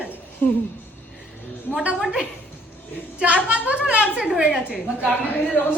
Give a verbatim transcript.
মোটামুটি চার পাঁচ বছর অ্যাবসেন্ট হয়ে গেছে।